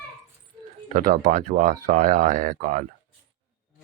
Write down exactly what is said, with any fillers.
तथा पांचवा साया है काल।